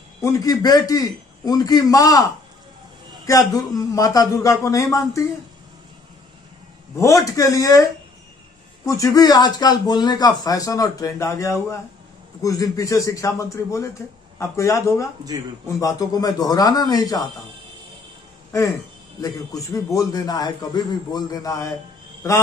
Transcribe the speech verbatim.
उनकी बेटी, उनकी मां क्या दु, माता दुर्गा को नहीं मानती है? वोट के लिए कुछ भी आजकल बोलने का फैशन और ट्रेंड आ गया हुआ है। कुछ दिन पीछे शिक्षा मंत्री बोले थे, आपको याद होगा? जी बिल्कुल। उन बातों को मैं दोहराना नहीं चाहता हूं, लेकिन कुछ भी बोल देना है, कभी भी बोल देना है।